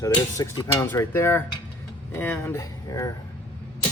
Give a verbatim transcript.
So there's sixty pounds right there. And here,